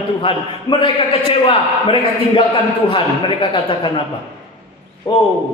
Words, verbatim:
Tuhan. Mereka kecewa, mereka tinggalkan Tuhan. Mereka katakan apa? Oh,